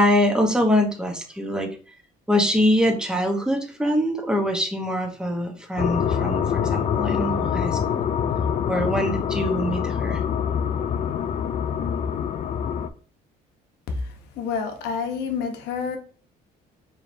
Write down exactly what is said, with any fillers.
I also wanted to ask you, like, was she a childhood friend or was she more of a friend from, for example, I don't know, high school? Or when did you meet her? Well, I met her